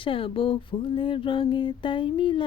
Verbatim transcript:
সাজাবো ফুলের রঙে তাই মিলা